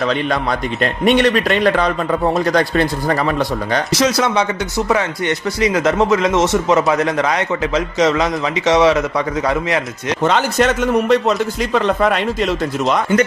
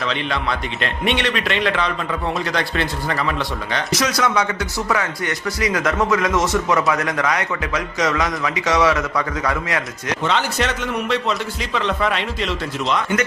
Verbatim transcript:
வழி இல்லாம மாத்திக்கிட்டேன். நீங்களும் இப்படி ட்ரெயின்ல டிராவல் பண்றப்போ உங்களுக்கு ஏதாவது எக்ஸ்பீரியன்ஸ் இருந்துச்சுன்னா கமெண்ட்ல சொல்லுங்க. விஷுவல்ஸ் எல்லாம் பாக்கிறதுக்கு சூப்பரா இருந்துச்சு. எஸ்பெஷலி இந்த தர்மபுரியில இருந்து ஓசூர் போற பாதையில இந்த ராயக்கோட்டை பல்ப் எல்லாம் வண்டி கவ வரது பாக்கிறதுக்கு அருமையா இருந்துச்சு. ஒரு ஆளுக்கு சேலத்துல இருந்து மும்பை போறதுக்கு ஸ்லீப்பர்ல ஃபேர் ஐநூத்தி எழுபத்தஞ்சு ரூபா. இந்த